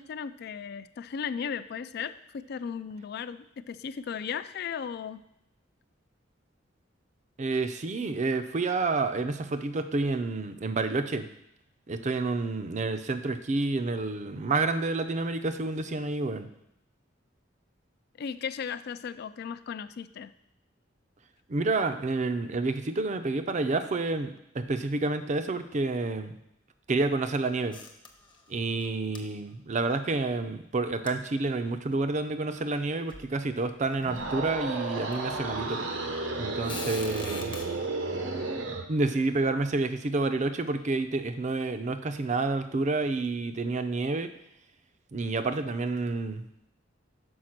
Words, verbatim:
Aunque estás en la nieve, ¿puede ser? ¿Fuiste a un lugar específico de viaje o...? Eh, sí, eh, fui a... En esa fotito estoy en, en Bariloche. Estoy en, un, en el centro de esquí, en el más grande de Latinoamérica, según decían ahí, bueno. ¿Y qué llegaste a hacer o qué más conociste? Mira, el, el viajecito que me pegué para allá fue específicamente a eso porque quería conocer la nieve. Y la verdad es que por, acá en Chile no hay muchos lugares donde conocer la nieve porque casi todos están en altura y a mí me hace malito. Entonces decidí pegarme ese viajecito a Bariloche porque ahí te- es- no, es, no es casi nada de altura y tenía nieve. Y aparte también